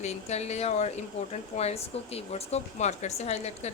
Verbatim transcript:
explain कर लिया और इम्पोर्टेंट पॉइंट्स को कीवर्ड्स को मार्कर से हाईलाइट कर